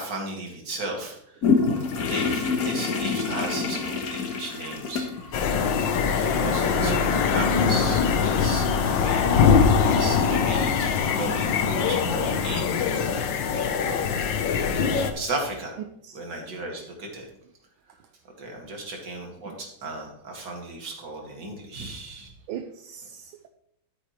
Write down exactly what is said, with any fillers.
vangen die niet zelf. Dit is liefst alles is compleet changed. South Africa, where Nigeria is located. Okay, I'm just checking what uh, afang leaves called in English. It's